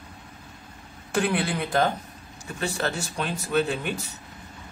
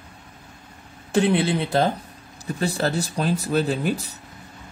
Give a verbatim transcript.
three millimeter to place at this point where they meet.